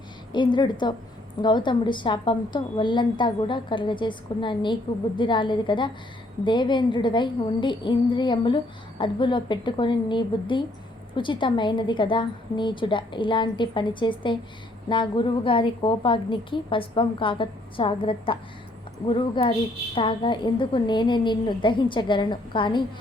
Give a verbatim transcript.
ఇంద్రుడితో గౌతముడి శాపంతో ఒళ్ళంతా కూడా కలుగజేసుకున్న నీకు బుద్ధి రాలేదు కదా. దేవేంద్రుడివై ఉండి ఇంద్రియములు అదుపులో పెట్టుకొని నీ బుద్ధి ఉచితమైనది కదా నీచుడ. ఇలాంటి పని చేస్తే నా గురువుగారి కోపాగ్నికి పస్పం కాక జాగ్రత్త. గురువుగారి తాగా ఎందుకు నేనే నిన్ను దహించగలను, కానీ